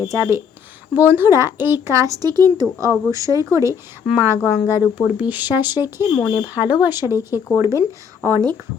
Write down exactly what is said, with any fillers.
যাবে। বন্ধুরা, এই কাজটি কিন্তু অবশ্যই করে মা গঙ্গার উপর বিশ্বাস রেখে মনে ভালোবাসা রেখে করবেন, অনেক